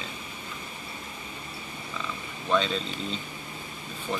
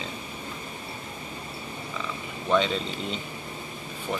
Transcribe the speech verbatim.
um, white L E D before